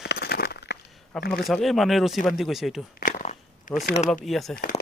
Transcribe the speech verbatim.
আপোনালোকে চাওক এই মানুহে ৰছী বান্ধি গৈছে এইটো ৰছীৰ অলপ ই আছে